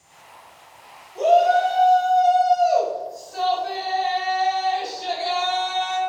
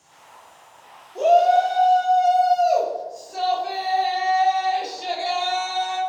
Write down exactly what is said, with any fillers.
Woo! Sophie Sugar!